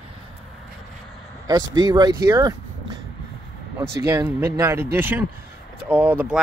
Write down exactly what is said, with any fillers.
S V right here. Once again, midnight edition. With all the black